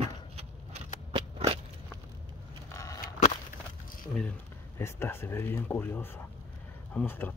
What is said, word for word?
Miren, esta se ve bien curiosa. Vamos a tratar.